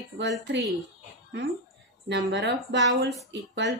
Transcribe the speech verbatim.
equal three. Hmm? Number of bowls equal